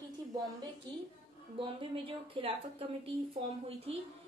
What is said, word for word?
की थी बॉम्बे की बॉम्बे में जो खिलाफत कमेटी फॉर्म हुई थी